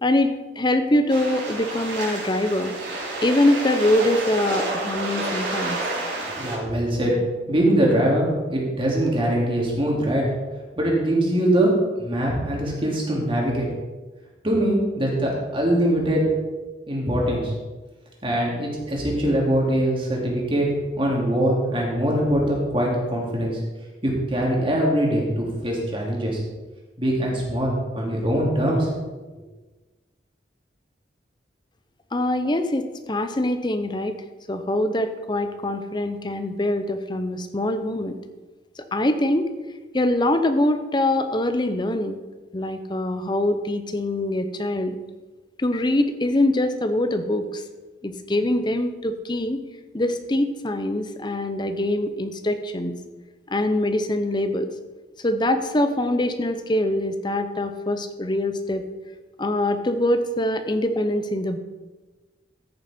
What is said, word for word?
and it help you to become a driver even if the road is uh, humbling sometimes. Yeah, well said. Being the driver, it doesn't guarantee a smooth ride, but it gives you the map and the skills to navigate. To me, that's the unlimited importance, and it's essential about a certificate on a wall and more about the quiet confidence you carry every day to face challenges, big and small, on your own terms. Uh, yes, it's fascinating, right? So, how that quiet confidence can build from a small moment. So, I think a lot about uh, early learning, like uh, how teaching a child to read isn't just about the books, it's giving them to key the street signs and uh, game instructions and medicine labels. So, that's a foundational skill, is that uh, first real step uh, towards uh, independence in the